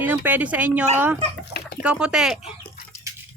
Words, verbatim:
Sinong pwede sa inyo? Ikaw puti.